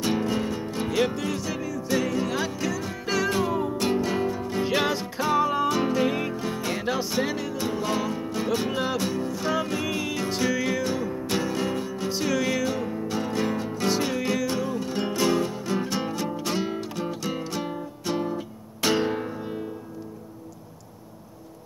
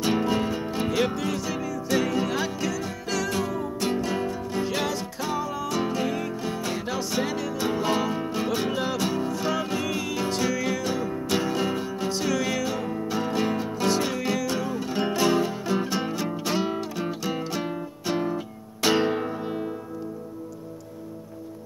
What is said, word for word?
If there's anything I can do, just call on me and I'll send it along. Of love from me to you, to you, to you.